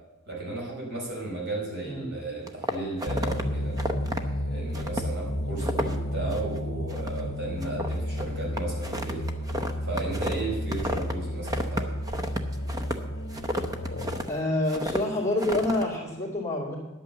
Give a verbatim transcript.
لكن انا حابب مثلا مجال زي ال- التحليل البيانات وكده، ان مثلا اخد كورس فيه وبتاع وابدا ان أنا اقدم في شركات مثلا وكده. فانت ايه الفيوتشر جولز مثلا بتاعك؟ آه، بصراحة برضو أنا حسبته معلومات